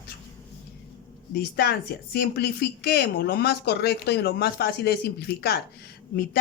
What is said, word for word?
cuatro. Distancia. Simplifiquemos. Lo más correcto y lo más fácil es simplificar. Mitad